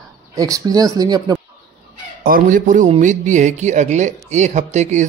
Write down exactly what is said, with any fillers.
experience लेंगे अपने, और मुझे पूरी उम्मीद भी है कि अगले एक हफ्ते के इस